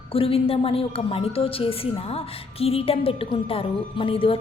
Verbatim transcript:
కురువిందం అనే ఒక మణితో చేసిన కిరీటం పెట్టుకుంటారు. మన ఇదివరకు